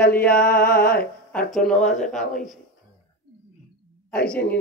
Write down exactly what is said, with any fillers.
আর তো নওয়াজে কামাইছে আইছেন